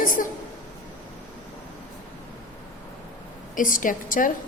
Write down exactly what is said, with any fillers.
structure